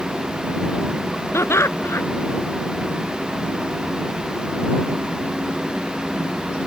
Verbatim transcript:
(no speech)